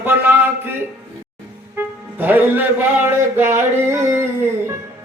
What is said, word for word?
बना की धैले बाड़े गाड़ी